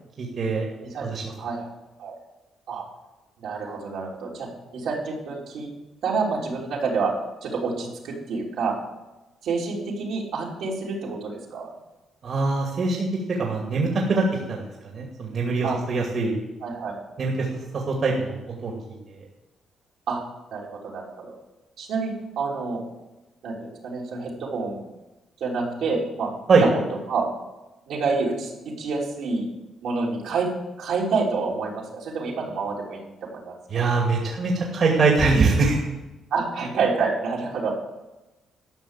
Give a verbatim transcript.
聞いてに、さんじゅっぷん、はい、はい。あ、なるほどなるほど。じゃ、にさんじゅっぷん聞いたら、ま、自分の中ではちょっと落ち着くっていうか、精神的に安定するってことですか？ああ、精神的というか、ま、眠たくなってきたんですかね。その眠りをあ、誘いやすい、はいはい。眠気を誘うタイプの音を聞いて。あ、なるほどなるほど。ちなみに、あの、なんていうんですかね、そのヘッドホンじゃなくて、ま、はい。イヤホンとか、寝返り打ち打ちやすいものに変え変えたいとは思いますか？それとも今のままでもいいって思いますか？いや、めちゃめちゃ買い替えたいですね。あ、買い替えたい、なるほど。